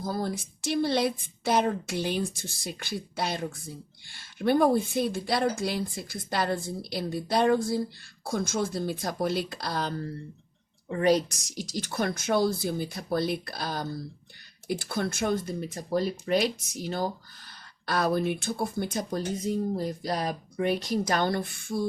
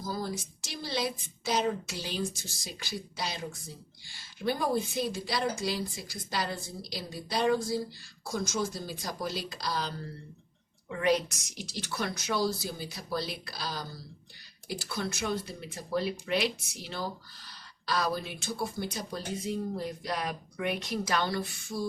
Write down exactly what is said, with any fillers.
hormone stimulates thyroid glands to secrete thyroxine. Remember, we said the thyroid gland secretes thyroxine, and the thyroxine controls the metabolic um, rate. It, it controls your metabolic, um, it controls the metabolic rate, you know. Uh, when we talk of metabolism, with uh, breaking down of food,